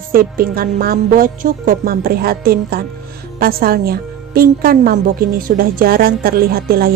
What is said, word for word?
Si Pingkan Mambo cukup memprihatinkan. Pasalnya, Pingkan Mambo kini sudah jarang terlihat di layar